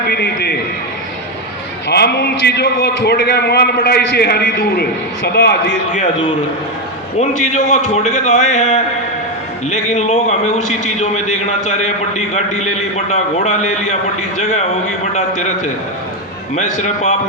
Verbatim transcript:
भी नहीं थे। हम उन चीज़ों को छोड़ के मान बढ़ाई से हरी दूर सदा जीत के हजूर, उन चीज़ों को छोड़ के तो आए हैं, लेकिन लोग हमें उसी चीज़ों में देखना चाह रहे हैं। बड़ी गाड़ी ले ली, बड़ा घोड़ा ले लिया, बड़ी जगह होगी, बड़ा तीर्थ है। मैं सिर्फ आप